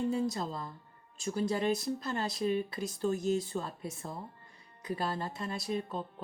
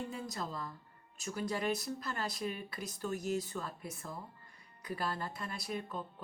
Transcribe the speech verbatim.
있는 자와 죽은 자를 심판하실 그리스도 예수 앞에서 그가 나타나실 것과